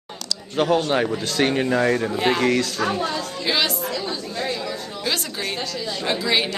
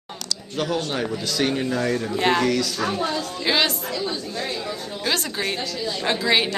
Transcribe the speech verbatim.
The whole night with the senior night and the yeah. Big East. And it was. It was very emotional. It was a great, a great night.